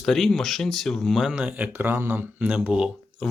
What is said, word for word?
В старій машинці в мене екрана не було.